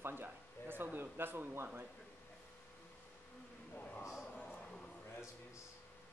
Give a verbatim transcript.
fungi. Yeah. That's what we that's what we want, right?